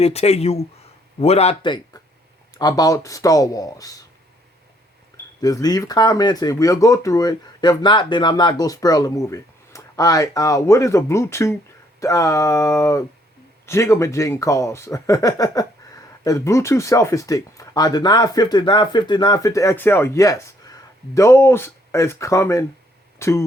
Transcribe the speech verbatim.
to tell you what I think about Star Wars. Just leave comments and we'll go through it. If not, then I'm not going to spoil the movie. All right, uh, what is a Bluetooth uh, jigamajing cost? It's Bluetooth selfie stick. Uh, the nine fifty, nine fifty, nine fifty X L, yes. Those is coming to